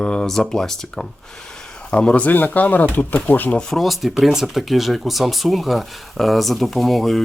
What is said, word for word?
за пластиком. А морозильна камера тут також на фрост, і принцип такий же, як у Samsung, за допомогою